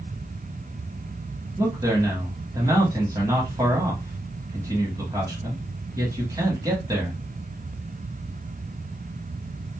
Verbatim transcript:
"Look there now, the mountains are not far off," continued Lukashka, "yet you can't get there."